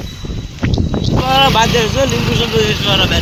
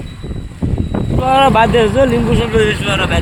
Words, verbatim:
બાદ જો લીંબુ શરબત વેચવાના બેન